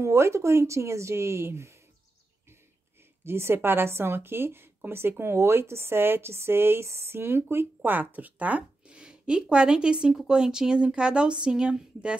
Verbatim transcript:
Oito correntinhas de, de separação aqui. Comecei com oito, sete, seis, cinco e quatro, tá? E quarenta e cinco correntinhas em cada alcinha dessa.